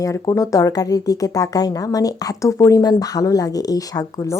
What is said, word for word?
আর কোনো তরকারির দিকে তাকাই না, মানে এত পরিমাণ ভালো লাগে এই শাকগুলো।